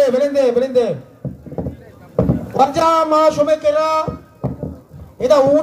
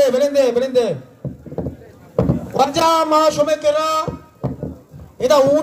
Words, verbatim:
prende, prende. Guardiamo, ci metterà. E da uno.